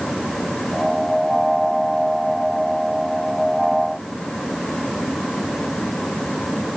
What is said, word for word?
(no speech)